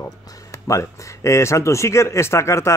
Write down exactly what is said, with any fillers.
Vale, eh, Phantom Seeker, esta carta